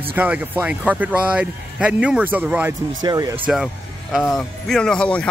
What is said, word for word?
It's kind of like a flying carpet ride. Had numerous other rides in this area, so uh, we don't know how long